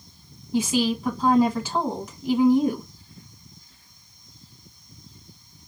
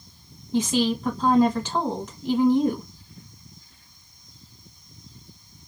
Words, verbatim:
You see, Papa never told, even you.